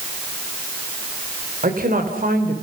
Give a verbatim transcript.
I cannot find it.